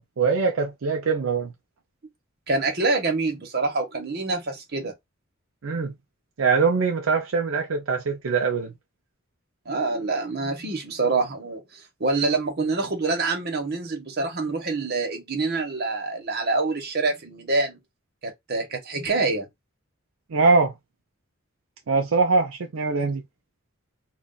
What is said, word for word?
وهي كانت ليها كلمة برضه. كان أكلها جميل بصراحة، وكان ليه نَفَس كده. إمم. يعني أمي ما تعرفش تعمل الأكل بتاع ستي ده أبدًا. آه، لأ ما فيش بصراحة، و والّا لمّا كنا ناخد ولاد عمنا وننزل بصراحة نروح ال الجنينة ال اللي على أول الشارع في الميدان، كانت كانت حكاية. آه. أنا الصراحة وحشتني أوي الأيام دي.